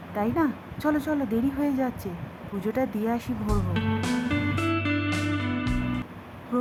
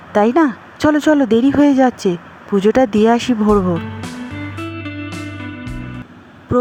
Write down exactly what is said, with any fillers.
তাই না? চলো চলো, দেরি হয়ে যাচ্ছে, পুজোটা দিয়ে আসি ভোর ভোর।